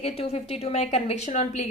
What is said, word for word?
to fifty to में conviction on plea